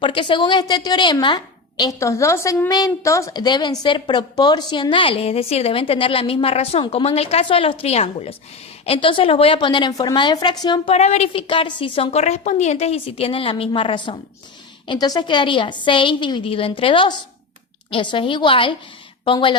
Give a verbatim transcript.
Porque según este teorema, estos dos segmentos deben ser proporcionales, es decir, deben tener la misma razón, como en el caso de los triángulos. Entonces los voy a poner en forma de fracción para verificar si son correspondientes y si tienen la misma razón. Entonces quedaría seis dividido entre dos. Eso es igual, pongo el